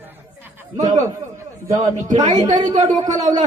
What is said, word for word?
मग काहीतरी तो डोकं लावला